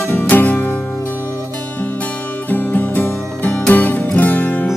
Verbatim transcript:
(no speech)